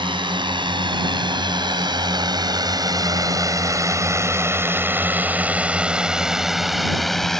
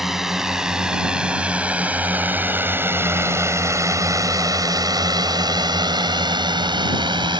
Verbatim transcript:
(no speech)